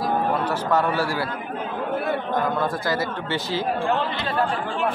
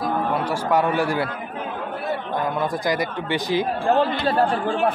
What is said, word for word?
পঞ্চাশ পার হলে দিবেন, মনে হচ্ছে চাহিদা একটু বেশি।